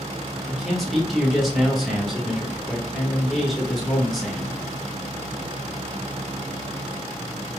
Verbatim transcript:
I can't speak to you just now, Sam, said Mister Pickwick. I am engaged at this moment, Sam.